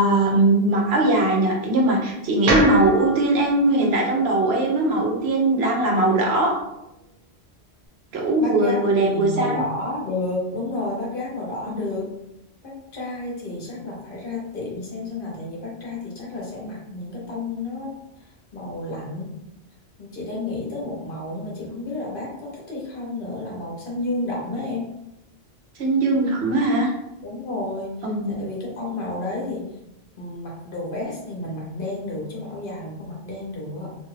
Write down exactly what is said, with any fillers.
Ờ, mặc áo dài nhỉ, nhưng mà chị nghĩ màu ưu tiên em hiện tại trong đầu em á, màu ưu tiên đang là màu đỏ, kiểu Bác vừa gái vừa đẹp vừa thì màu sang. đỏ được, đúng rồi, bác gái màu đỏ được. Bác trai thì chắc là phải ra tiệm xem xem nào, tại vì bác trai thì chắc là sẽ mặc những cái tông nó màu lạnh. Chị đang nghĩ tới một màu nhưng mà chị không biết là bác có thích hay không nữa, là màu xanh dương đậm á em. Xanh dương đậm á hả? Đúng rồi, Ừ. tại vì cái tông màu đấy thì mặc đồ vest thì mình mặc đen được chứ mà áo dài mình không mặc đen được.